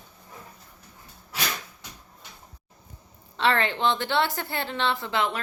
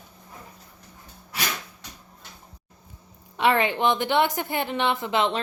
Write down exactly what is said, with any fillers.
All right, well, the dogs have had enough about learning